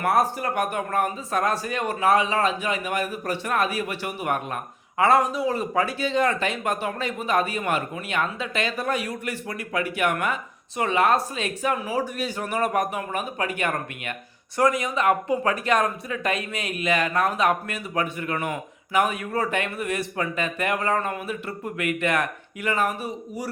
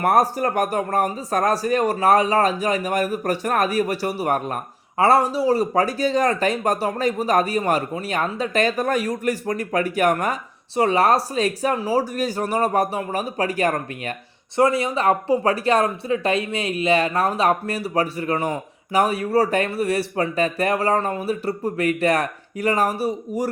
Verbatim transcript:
மாதத்தில் பார்த்தோம் அப்படின்னா வந்து சராசரியாக ஒரு நாலு நாள் அஞ்சு நாள் இந்த மாதிரி வந்து பிரச்சனை அதிகபட்சம் வந்து வரலாம். ஆனால் வந்து உங்களுக்கு படிக்கிறதுக்கான டைம் பார்த்தோம் அப்படின்னா இப்போ வந்து அதிகமாக இருக்கும். நீங்கள் அந்த டயத்தெல்லாம் யூட்டிலைஸ் பண்ணி படிக்காமல் ஸோ லாஸ்ட்டில் எக்ஸாம் நோட்டிஃபிகேஷன் வந்தோன்னே பார்த்தோம் அப்படின்னா வந்து படிக்க ஆரம்பிப்பீங்க. ஸோ நீங்கள் வந்து அப்போ படிக்க ஆரம்பிச்சுட்டு டைமே இல்லை, நான் வந்து அப்பமே வந்து படிச்சிருக்கணும், நான் வந்து இவ்வளோ டைம் வந்து வேஸ்ட் பண்ணிட்டேன், தேவையில்லாம நான் வந்து ட்ரிப்பு போயிட்டேன், இல்லை நான் வந்து ஊருக்கு